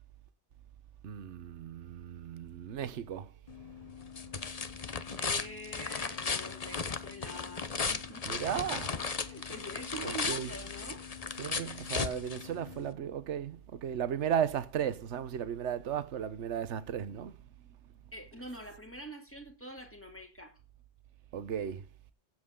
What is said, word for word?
Mm, México. Eh, Mirá. O sea, Venezuela fue la primera. Ok, ok. La primera de esas tres. No sabemos si la primera de todas, pero la primera de esas tres, ¿no? Eh, no, no, la primera nación de toda Latinoamérica. Ok.